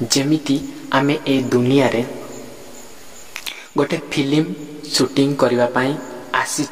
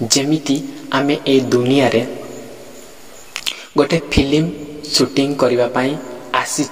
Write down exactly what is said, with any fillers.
जेमिति आमे ए दुनिया रे गोटे फिल्म शूटिंग करबा पई आसी